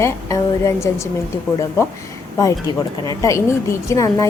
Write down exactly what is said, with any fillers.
ഒരു അഞ്ചഞ്ച് മിനിറ്റ് കൂടുമ്പോൾ വഴറ്റി കൊടുക്കണം കേട്ടോ. ഇനി ഇതിലേക്ക് നന്നായി